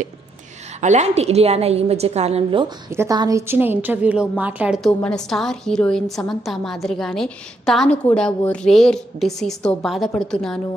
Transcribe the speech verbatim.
అలాంటి ఇలియానా ఈ మధ్య కాలంలో ఇక తాను ఇచ్చిన ఇంటర్వ్యూలో మాట్లాడుతూ మన స్టార్ హీరోయిన్ సమంత మాదిరిగానే తాను కూడా ఓ రేర్ డిసీజ్తో బాధపడుతున్నాను